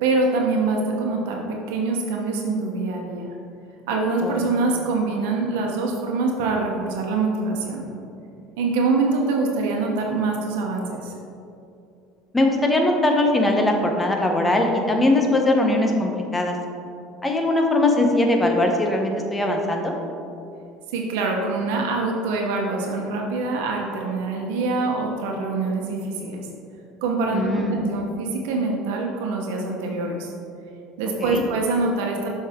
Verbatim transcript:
pero también basta con notar pequeños cambios en tu día a día. Algunas Ok. personas combinan las dos formas para reforzar la motivación. ¿En qué momento te gustaría notar más tus avances? Me gustaría notarlo al final de la jornada laboral y también después de reuniones complicadas. ¿Hay alguna forma sencilla de evaluar si realmente estoy avanzando? Sí, claro, con una autoevaluación rápida al terminar el día o tras reuniones difíciles, comparando tu Mm, tensión física y mental con los días anteriores. ok. Después puedes anotar esta